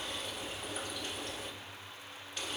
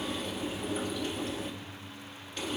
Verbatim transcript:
(no speech)